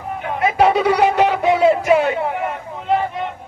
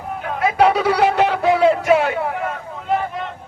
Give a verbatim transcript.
এই দাদু দুজনের বলে চাই